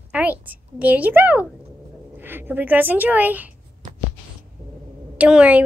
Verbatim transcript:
Alright, there you go. Hope you girls enjoy. Don't worry.